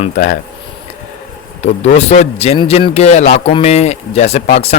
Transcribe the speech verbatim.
बनता है। तो दोस्तों जिन जिन के इलाकों में जैसे पाकिस्तान